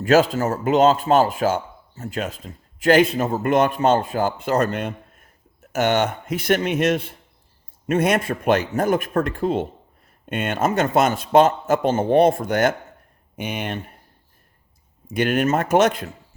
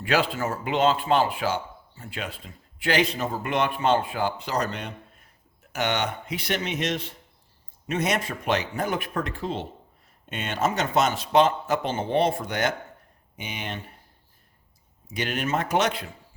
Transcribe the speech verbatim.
Justin over at Blue Ox Model Shop. Justin. Jason over at Blue Ox Model Shop. Sorry, man. Uh, he sent me his New Hampshire plate, and that looks pretty cool. And I'm going to find a spot up on the wall for that and get it in my collection.